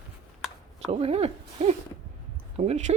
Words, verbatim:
It's over here. Hey, I'm gonna show you.